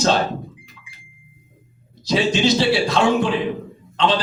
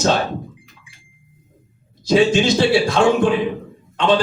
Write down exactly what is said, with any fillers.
চাই সেই জিনিসটাকে ধারণ করে আমাদের